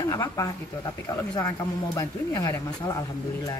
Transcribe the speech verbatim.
nggak apa-apa gitu. Tapi kalau misalkan kamu mau bantuin ya nggak ada masalah, alhamdulillah.